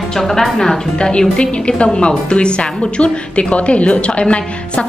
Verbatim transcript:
Cho các bác nào chúng ta yêu thích những cái tông màu tươi sáng một chút thì có thể lựa chọn em này.